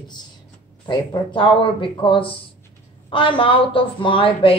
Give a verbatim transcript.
It's paper towel because I'm out of my baby